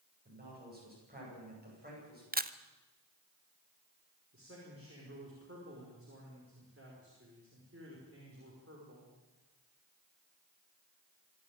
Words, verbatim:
The Nautilus was traveling at the frightful speed. The second chamber was purple in its ornaments and tapestries, and here the panes were purple.